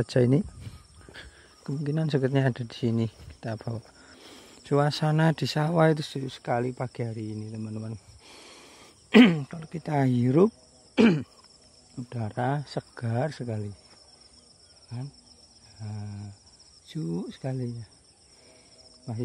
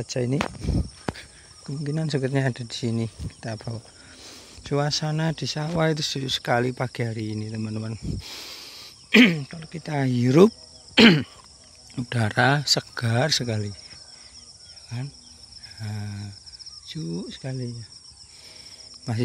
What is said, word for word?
Baca ini kemungkinan seketnya ada di sini. Kita bawa. Suasana di sawah itu sejuk sekali pagi hari ini, teman-teman. Kalau kita hirup udara segar sekali, kan? Nah, sejuk sekali ya.